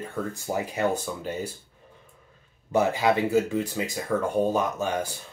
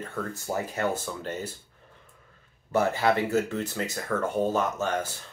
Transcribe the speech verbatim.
It hurts like hell some days, but having good boots makes it hurt a whole lot less.